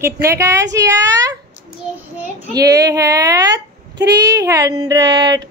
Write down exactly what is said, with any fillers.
कितने का है शिया? ये है ये है थ्री हंड्रेड